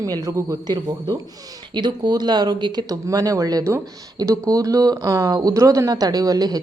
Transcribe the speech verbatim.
ಎಲ್ರಿಗೂ ಗೊತ್ತಿರಬಹುದು. ಇದು ಕೂದಲ ಆರೋಗ್ಯಕ್ಕೆ ತುಂಬಾ ಒಳ್ಳೆಯದು. ಇದು ಕೂದಲು ಉದುರೋದನ್ನು ತಡೆಯುವಲ್ಲಿ